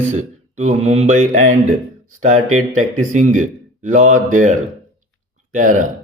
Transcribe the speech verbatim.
to Mumbai and started practicing law there. Para.